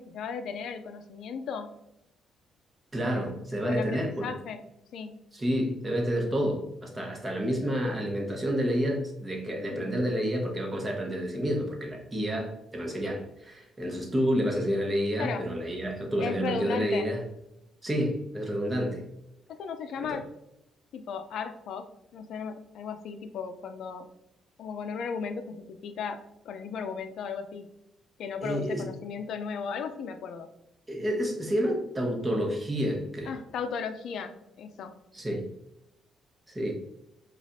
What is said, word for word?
¿Se va a detener el conocimiento? Claro, se va a El detener porque aprendizaje, sí. sí, debe tener todo, hasta, hasta la misma alimentación de la I A, de, que, de aprender de la I A, porque va a comenzar a aprender de sí mismo, porque la I A te va a enseñar. Entonces tú le vas a enseñar a la I A, pero Claro, la I A, tú vas a es aprender de la redundante. I A. Sí, es redundante. Eso no se llama Entonces, tipo ad hoc, no sé, algo así, tipo cuando, como cuando un argumento se justifica con el mismo argumento, algo así, que no produce es, conocimiento nuevo, algo así me acuerdo. es- se llama tautología, creo. Ah, tautología, eso. Sí, sí.